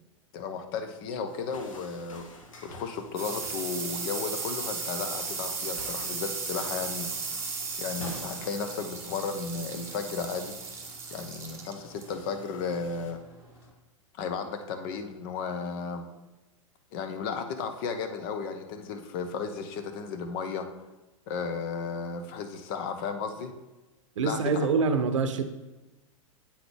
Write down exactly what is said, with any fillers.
تبقى محترف فيها وكده و- وتخش بطولات والجو ده كله، فانت لا هتتعب فيها بصراحه، بالذات السباحه يعني. يعني هتلاقي نفسك بتتمرن الفجر عادي، يعني من خمسة ستة الفجر، آه، هيبقى عندك تمرين و يعني لا هتتعب فيها جامد قوي، يعني تنزل في في عز الشتاء، تنزل الميه آه، في عز الساعه، فاهم قصدي؟ لا لسه عايز هتتعب. اقول على موضوع الشتاء.